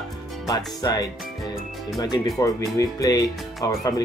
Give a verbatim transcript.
bad side. And imagine before when we play, our family